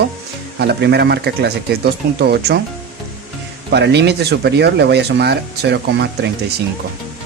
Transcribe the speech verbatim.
a la primera marca clase, que es dos punto ocho. Para el límite superior le voy a sumar cero coma treinta y cinco.